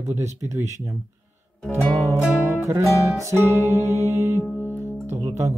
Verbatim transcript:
буде з підвищенням. Так, реци. Тобто так